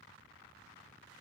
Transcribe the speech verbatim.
(no speech)